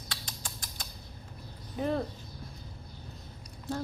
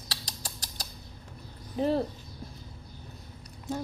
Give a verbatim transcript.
ดื้อ